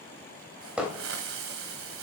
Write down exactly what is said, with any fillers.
(no speech)